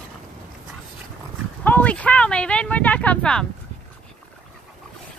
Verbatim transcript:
Holy cow, Maven, where'd that come from?